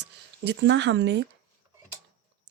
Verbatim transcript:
जितना हमने